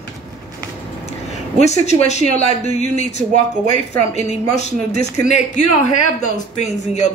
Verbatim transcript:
What situation in your life do you need to walk away from an emotional disconnect? You don't have those things in your